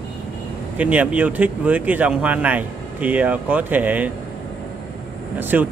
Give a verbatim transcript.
cái niềm yêu thích với cái dòng hoa này thì có thể sưu